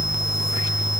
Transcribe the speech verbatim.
(no speech)